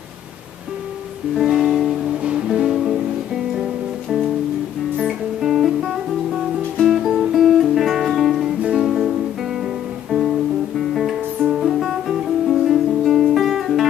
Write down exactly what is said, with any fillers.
(no speech)